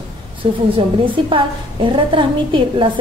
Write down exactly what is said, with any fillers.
Su función principal es retransmitir la